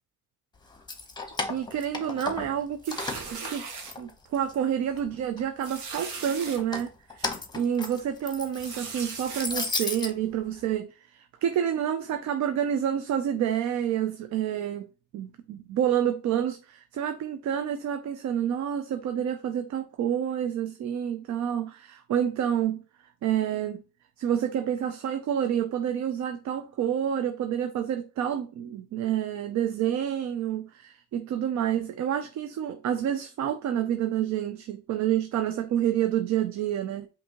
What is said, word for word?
E querendo ou não, é algo que, que com a correria do dia a dia acaba faltando, né? E você ter um momento assim só pra você ali, pra você. Porque querendo ou não, você acaba organizando suas ideias, é, bolando planos. Você vai pintando, aí você vai pensando, nossa, eu poderia fazer tal coisa, assim, e tal. Ou então, é, se você quer pensar só em colorir, eu poderia usar tal cor, eu poderia fazer tal, é, desenho e tudo mais. Eu acho que isso às vezes falta na vida da gente, quando a gente tá nessa correria do dia a dia, né?